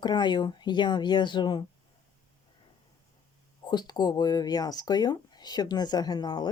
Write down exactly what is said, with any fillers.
краю я в'яжу хустковою в'язкою, щоб не загинали.